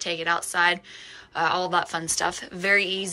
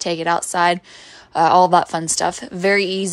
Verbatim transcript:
take it outside, uh, all that fun stuff. Very easy.